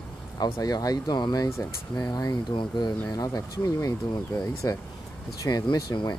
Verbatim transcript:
I was like, yo, how you doing, man? He said, man, I ain't doing good, man. I was like, what you mean you ain't doing good? He said, his transmission went.